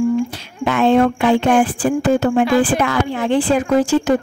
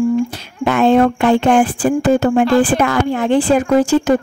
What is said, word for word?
গায়ক গায়িকা আসছেন, তো তোমাদের সেটা আমি আগেই শেয়ার করেছি। তো